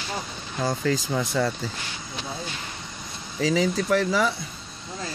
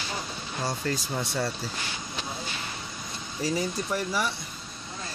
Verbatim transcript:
Oh, face mask ate. A ninety-five na.